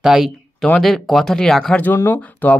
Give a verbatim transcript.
তাই তোমাদের কথাটি রাখার জন্য তো